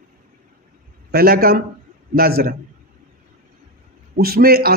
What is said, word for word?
पहला काम नाजरा, उसमें